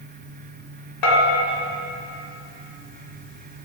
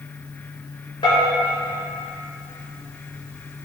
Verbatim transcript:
(no speech)